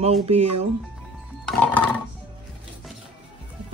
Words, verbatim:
Mobile.